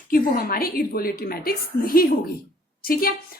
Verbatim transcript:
कि वो हमारी इक्विलिब्रियम मैट्रिक्स नहीं होगी। ठीक है,